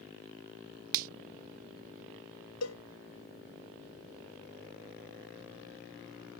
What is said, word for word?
(no speech)